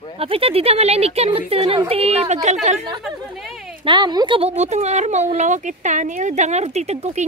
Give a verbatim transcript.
Apita di da malinikan mo to nanti pagkalkal. Na, ang kabubutang ar maulawak itani. Dangar titag ko